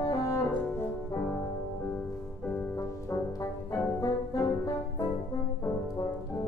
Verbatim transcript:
(no speech)